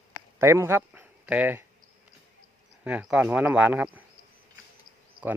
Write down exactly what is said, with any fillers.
เต็มครับแต่เนี่ยก้อนหัวน้ำหวานครับก้อน